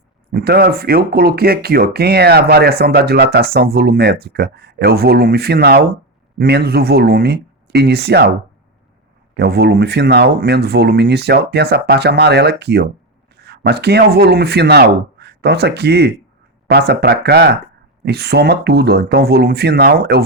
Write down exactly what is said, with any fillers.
Então, eu coloquei aqui, ó, quem é a variação da dilatação volumétrica? É o volume final menos o volume inicial. Que é o volume final menos o volume inicial. Tem essa parte amarela aqui, ó. Mas quem é o volume final? Então, isso aqui passa para cá e soma tudo, ó. Então, o volume final é o